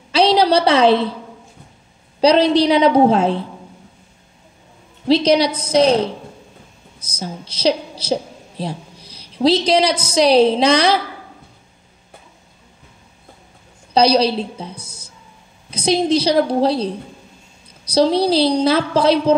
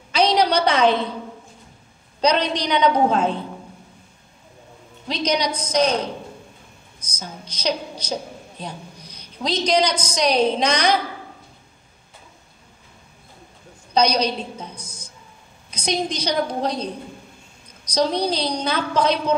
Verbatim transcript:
ay namatay, pero hindi na nabuhay, we cannot say, sound check, check, yan. We cannot say na tayo ay ligtas. Kasi hindi siya nabuhay eh. So meaning, napaka-importante